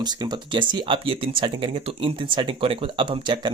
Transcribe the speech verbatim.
Screen पर। तो जैसे ही आप ये तीन सेटिंग करेंगे तो इन तीन सेटिंग करने के बाद अब हम चेक करेंगे